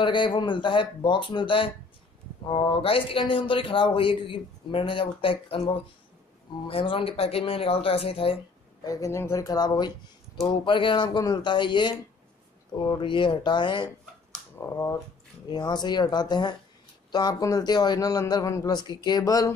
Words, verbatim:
Colour का वो मिलता है, बॉक्स मिलता है। और गाइस की कंडीशन थोड़ी ख़राब हो गई है क्योंकि मैंने जब पैक अनबॉक्स अमेज़ॉन के पैकेज में निकाला तो ऐसे ही था, पैकेजिंग थोड़ी ख़राब हो गई। तो ऊपर के आपको मिलता है ये, और ये हटाएं और यहाँ से ये हटाते हैं तो आपको मिलती है ओरिजिनल अंदर वन प्लस की केबल।